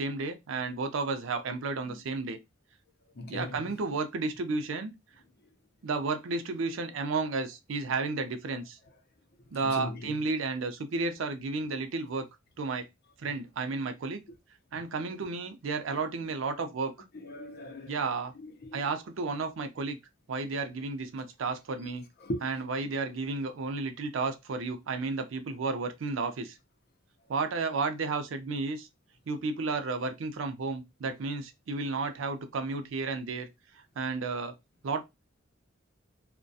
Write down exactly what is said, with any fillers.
same day, and both of us have employed on the same day. Yeah, Okay. coming to work distribution, the work distribution among us is having the difference. The Absolutely. team lead and uh, superiors are giving the little work to my friend, I mean my colleague, and coming to me, they are allotting me a lot of work. Yeah, I asked to one of my colleague why they are giving this much task for me and why they are giving only little task for you. I mean the people who are working in the office. What I, what they have said me is, you people are uh, working from home. That means you will not have to commute here and there, and uh, lot